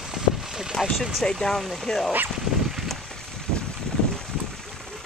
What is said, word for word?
I should say down the hill.